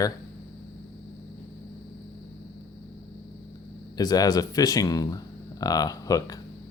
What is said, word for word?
is it has a fishing uh, hook